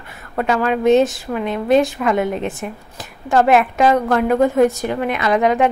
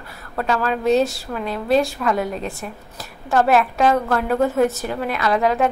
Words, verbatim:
ওটা আমার বেশ মানে বেশ ভালো লেগেছে। তবে একটা গন্ডগোল হয়েছিল, মানে আলাদা আলাদা